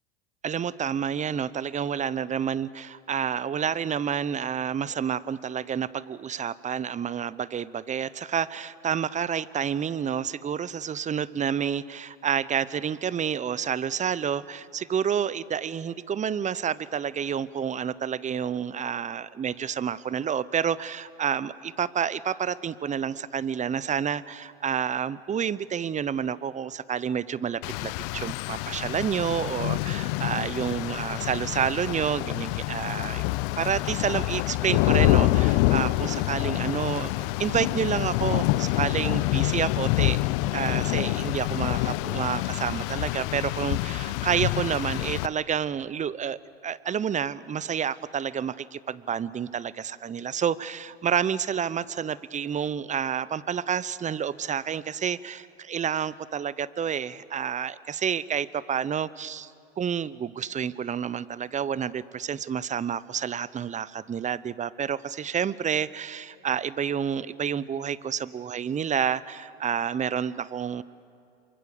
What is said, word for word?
Alam mo tama 'yan 'no, talagang wala na naman, ah, wala rin naman, ah, masama kung talaga napag-uusapan ang mga bagay-bagay at saka tama ka, right timing 'no. Siguro sa susunod na may, ah, gathering kami o salo-salo, siguro ida eh, hindi ko man masabi talaga yung kung ano talaga yung, ah, medyo sama ko ng loob pero, um, ipapa ipaparating ko na lang sa kanila na sana, um, "Uy, imbitahin niyo naman ako kung sakaling medyo malapit-lapit yung papasyalan niyo o ah, yung, ah, salo-salo niyo ganyan, ah, para at least alam i-explain ko rin 'no, ah, kung sakaling ano, invite niyo lang ako kung sakaling busy ako te ah, kasi hindi ako makaka makakasama talaga. Pero kung kaya ko naman, eh, talagang lu ah, ah, alam mo na, masaya ako talaga makikipag-bonding talaga sa kanila. So, maraming salamat sa nabigay mong, ah, pampalakas ng loob sa akin kasi kailangan ko talaga 'to, eh. Ah, kasi kahit papaano kung gugustuhin ko lang naman talaga one hundred percent sumasama ako sa lahat ng lakad nila, 'di ba? Pero kasi siyempre, ah, iba yung iba yung buhay ko sa buhay nila, ah, meron akong